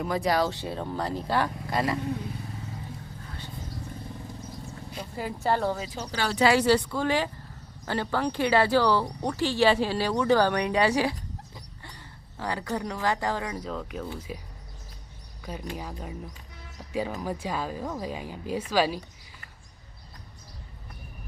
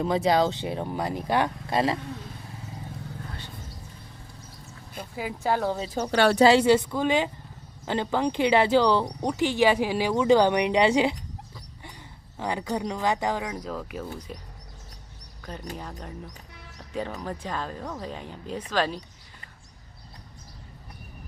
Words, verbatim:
મજા આવશે રમવાની. કા કાના? તો ફ્રેન્ડ ચાલો હવે છોકરાઓ જાય છે સ્કૂલે અને પંખીડા જો ઉઠી ગયા છે ને ઉડવા માંડ્યા છે. અમારા ઘરનું વાતાવરણ જો કેવું છે ઘરની આગળનું. અત્યારમાં મજા આવે હો ભાઈ અહીંયા બેસવાની.